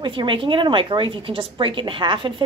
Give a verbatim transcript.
If you're making it in a microwave, you can just break it in half and fit